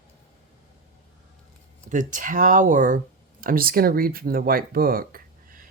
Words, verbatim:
the tower, I'm just going to read from the White Book.